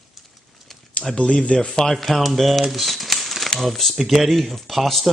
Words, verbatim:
I believe they're five pound bags of spaghetti, of pasta.